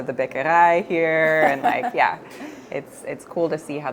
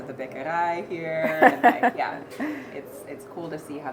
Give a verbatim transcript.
the Becquerai here, and like, yeah, it's it's cool to see how